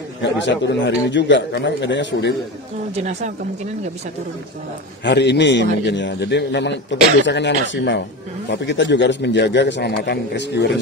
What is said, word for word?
nggak bisa turun hari ini juga karena medannya sulit. Oh, jenazah kemungkinan nggak bisa turun ke hari ini mungkin ya. Jadi memang tetap usahakannya maksimal. Hmm. Tapi kita juga harus menjaga keselamatan rescuer.